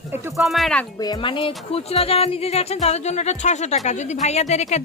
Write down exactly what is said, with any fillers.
একটু কমায় রাখবে, মানে খুচরা যারা নিতে যাচ্ছেন তাদের জন্য এটা ছয়শো টাকা, যদি ভাইয়াদের রেখে